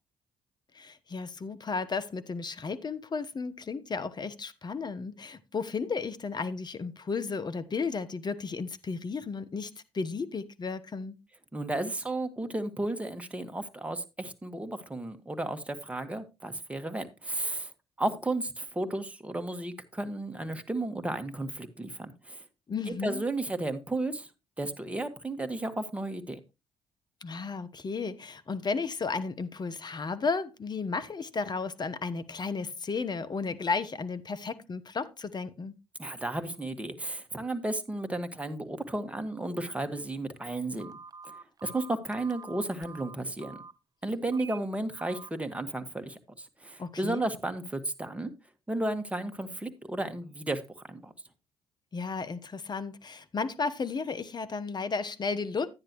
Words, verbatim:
Ja, super. Das mit den Schreibimpulsen klingt ja auch echt spannend. Wo finde ich denn eigentlich Impulse oder Bilder, die wirklich inspirieren und nicht beliebig wirken? Nun, da ist es so, gute Impulse entstehen oft aus echten Beobachtungen oder aus der Frage, was wäre wenn? Auch Kunst, Fotos oder Musik können eine Stimmung oder einen Konflikt liefern. Je Mhm. persönlicher der Impuls, desto eher bringt er dich auch auf neue Ideen. Ah, okay. Und wenn ich so einen Impuls habe, wie mache ich daraus dann eine kleine Szene, ohne gleich an den perfekten Plot zu denken? Ja, da habe ich eine Idee. Fang am besten mit einer kleinen Beobachtung an und beschreibe sie mit allen Sinnen. Es muss noch keine große Handlung passieren. Ein lebendiger Moment reicht für den Anfang völlig aus. Okay. Besonders spannend wird's dann, wenn du einen kleinen Konflikt oder einen Widerspruch einbaust. Ja, interessant. Manchmal verliere ich ja dann leider schnell die Lust